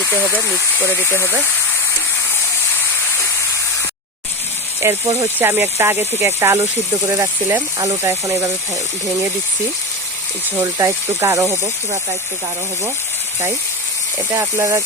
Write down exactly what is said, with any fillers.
দিতে হবে, মিক্স করে দিতে হবে। এরপর হচ্ছে আমি একটা আগে থেকে একটা আলু সিদ্ধ করে রাখছিলাম, আলুটা এখন এইভাবে ভেঙে দিচ্ছি। ঝোলটা একটু গাঢ় হবো, পুরাটা একটু গাঢ় হবো, তাই এটা আপনারা